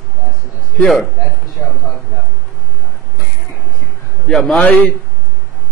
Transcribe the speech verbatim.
That's the next Here. That's the show I'm talking about. Yeah, my